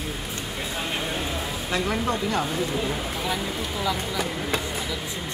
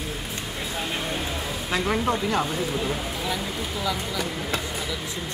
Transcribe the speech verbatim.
Kleng-kleng itu artinya apa sih sebetulnya? Kleng itu tulang-tulang ada di sini.